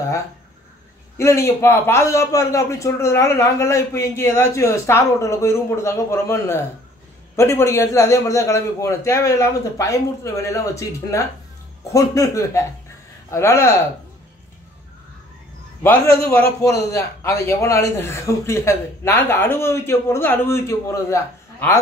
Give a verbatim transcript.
இல்லை நீங்கள் பா பாதுகாப்பாக இருங்க அப்படின்னு சொல்கிறதுனால நாங்கள்லாம் இப்போ எங்கே ஏதாச்சும் ஸ்டார் ஹோட்டலில் போய் ரூம் போட்டு தங்க போகிறோமா என்ன? பெட்டி படிக்க இடத்துல அதே மாதிரி தான் கிளம்பி போகணும். தேவையில்லாமல் இந்த பயமுறுத்துகிற வேலையெல்லாம் வச்சுக்கிட்டீங்கன்னா கொண்டுடுவேன். அதனால் வர்றது வரப்போகிறது தான், அதை எவனாலையும் தடுக்க முடியாது. நாங்கள் அனுபவிக்க போகிறது அனுபவிக்க போகிறது தான்.